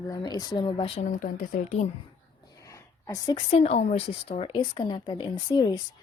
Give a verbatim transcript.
May Isla lumabas siya noong twenty thirteen. A sixteen ohm resistor is connected in series